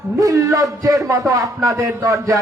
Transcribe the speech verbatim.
নির্লজ্জের মতো আপনাদের দরজায়